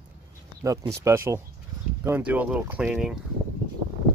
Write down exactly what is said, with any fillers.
Nothing special. Going to do a little cleaning.